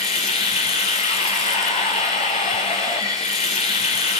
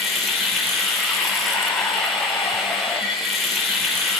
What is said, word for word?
(no speech)